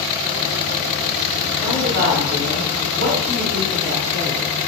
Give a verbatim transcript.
What do you do for that thing?